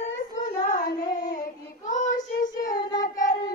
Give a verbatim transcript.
सुनाने की कोशिश न कर